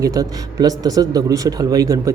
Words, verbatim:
घेतात. प्लस तसंच दगडूशेठ हलवाई गणपती